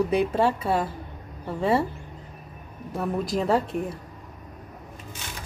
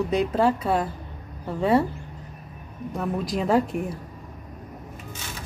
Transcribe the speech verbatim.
Mudei pra cá, tá vendo? Da mudinha daqui, ó.